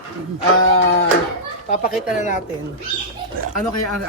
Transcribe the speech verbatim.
uh, papakita na natin ano kaya ang